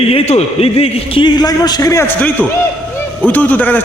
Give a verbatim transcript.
এই তো এই কি লাগবে সেখানে আছে, ওই তো ওই তো ওই তো দেখা যাচ্ছে।